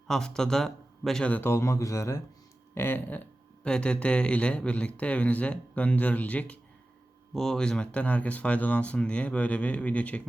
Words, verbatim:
haftada beş adet olmak üzere P T T ile birlikte evinize gönderilecek. Bu hizmetten herkes faydalansın diye böyle bir video çekmek